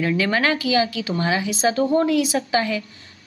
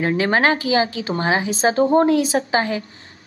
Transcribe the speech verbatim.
हिरण ने मना किया कि तुम्हारा हिस्सा तो हो नहीं सकता है,